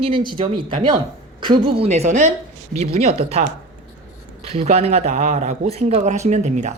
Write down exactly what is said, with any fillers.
생기는 지점이 있다면 그 부분에서는 미분이 어떻다? 불가능하다라고 생각을 하시면 됩니다.